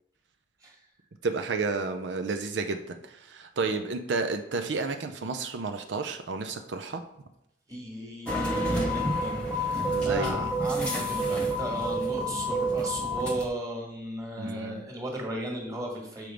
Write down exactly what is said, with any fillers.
بتبقى حاجة م- لذيذة جدا. طيب انت انت في اماكن في مصر ما رحتهاش او نفسك تروحها؟ زي. عندك الغردقة، الأقصر، أسوان، مم. آه، الوادي الريان اللي هو في الفيوم.